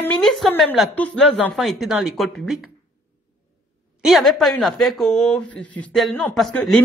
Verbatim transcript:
Les ministres même là, tous leurs enfants étaient dans l'école publique. Il n'y avait pas une affaire que oh, Sustel, non, parce que les